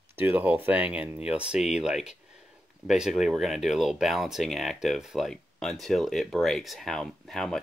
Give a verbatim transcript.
do the whole thing, and you'll see, like, basically we're going to do a little balancing act of, like, until it breaks, how how much